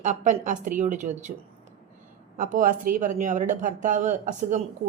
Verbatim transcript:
അപ്പൻ ആ സ്ത്രീയോട് ചോദിച്ചു. അപ്പോൾ ആ സ്ത്രീ പറഞ്ഞു, അവരുടെ ഭർത്താവ് അസുഖം